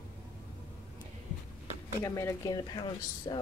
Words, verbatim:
I think I made a gain a pound of soap.